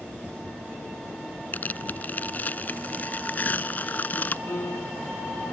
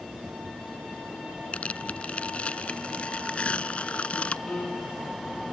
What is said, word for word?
(no speech)